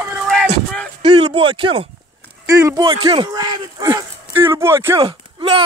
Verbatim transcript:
Eagle boy killer. Eagle boy killer. Eagle boy killer.